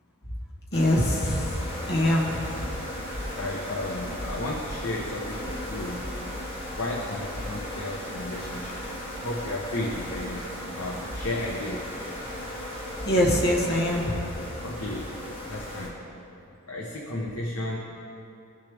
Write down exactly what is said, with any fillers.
Yes, I am. I um I want to share something with you quite an unfair conversation. Hope you are free to uh, share ideas. Yes, yes, I am. Okay, that's fine. I see communication